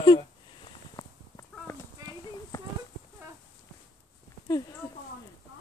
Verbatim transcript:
From bathing suits to